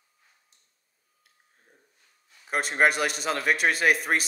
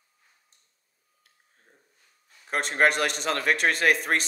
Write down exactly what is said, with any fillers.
Coach, congratulations on the victory today. Three